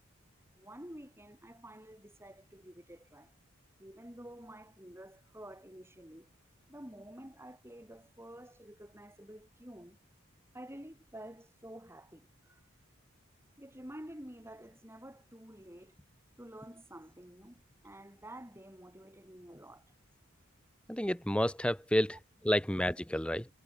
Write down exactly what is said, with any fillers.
One weekend, I finally decided to give it a try. Even though my fingers hurt initially, the moment I played the first recognizable tune, I really felt so happy. It reminded me that it's never too late to learn something new, and that day motivated me a lot. I think it must have felt like magical, right?